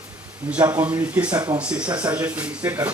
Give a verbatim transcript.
nous a communiqué sa pensée, sa sagesse de mystère.